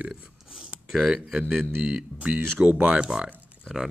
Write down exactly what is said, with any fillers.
Okay, and then the B's go bye-bye. And on